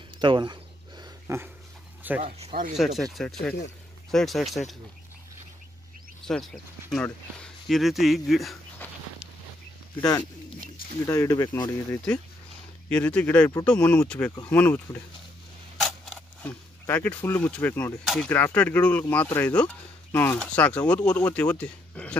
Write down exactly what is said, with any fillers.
ತಗೋಣ. ಹಾಂ side side side side side side side side side side ನೋಡಿ ಈ ರೀತಿ ಗಿಡ ಗಿಡ ಗಿಡ ಇಡಬೇಕು ನೋಡಿ. ಈ ರೀತಿ ಈ ರೀತಿ ಗಿಡ ಇಟ್ಬಿಟ್ಟು ಮಣ್ಣು ಮುಚ್ಚಬೇಕು. ಮಣ್ಣು ಮುಚ್ಚಿಬಿಡಿ. ಹ್ಞೂ ಪ್ಯಾಕೆಟ್ ಫುಲ್ಲು ಮುಚ್ಚಬೇಕು ನೋಡಿ. ಈ ಗ್ರಾಫ್ಟೆಡ್ ಗಿಡಗಳಿಗೆ ಮಾತ್ರ ಇದು. ಹಾಂ ಸಾಕು ಸರ್. ಒತ್ತಿ ಒತ್ತಿ ಒತ್ತಿ